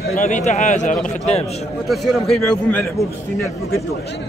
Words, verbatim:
ما بيتا حاجه راه ما خدامش. التسيير كيبيعوا فيهم مع الحبوب ستين ألف وكتو.